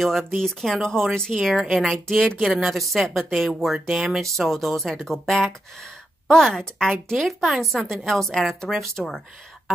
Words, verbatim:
of these candle holders here, and I did get another set, but they were damaged, so those had to go back. But I did find something else at a thrift store.